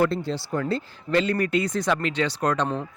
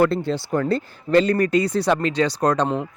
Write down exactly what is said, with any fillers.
Voting చేసుకోండి. వెళ్ళి మీ TC submit చేసుకోవటము,